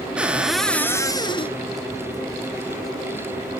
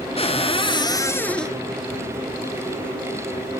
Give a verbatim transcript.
(no speech)